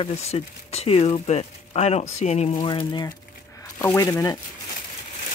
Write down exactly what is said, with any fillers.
harvested two, but I don't see any more in there. Oh, wait a minute.